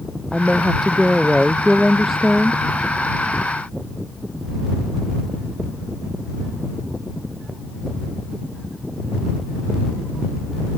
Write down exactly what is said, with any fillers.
I may have to go away, you'll understand?